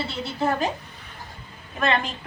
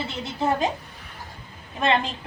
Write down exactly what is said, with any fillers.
দিয়ে দিতে হবে। এবার আমি একটু